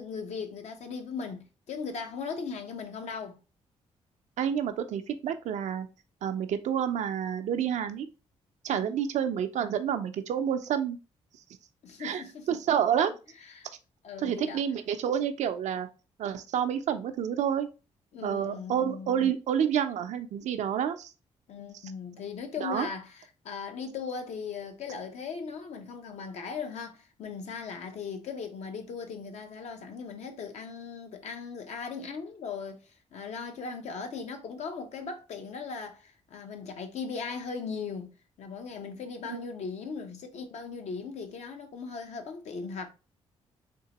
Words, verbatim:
người Việt người ta sẽ đi với mình, chứ người ta không có nói tiếng Hàn cho mình không đâu. Ê, nhưng mà tôi thấy feedback là ờ, mấy cái tour mà đưa đi Hàn ý chả dẫn đi chơi mấy, toàn dẫn vào mấy cái chỗ mua sâm. Tôi sợ lắm. Ừ, Tôi chỉ thích đi mấy cái chỗ như kiểu là uh, store mỹ phẩm các thứ thôi. ừ, uh, Olive Olive Young ở hay cái gì đó đó. ừ. Thì nói chung Đó. là à, đi tour thì ờ, cái lợi thế nó mình không cần bàn cãi rồi ha. Mình xa lạ thì cái việc mà đi tour thì người ta sẽ lo sẵn cho mình hết, từ ăn từ ăn từ A đến Án, rồi à, lo cho ăn cho ở. Thì nó cũng có một cái bất tiện, đó là à, mình chạy ca pê i hơi nhiều, là mỗi ngày mình phải đi bao nhiêu điểm rồi check in bao nhiêu điểm, thì cái đó nó cũng hơi hơi bất tiện thật.